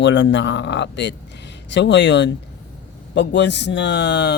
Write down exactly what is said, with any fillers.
walang nakakapit. So ngayon, pag once na